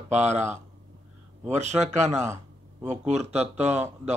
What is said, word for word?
لپاره ورشه کنه وکورته ته د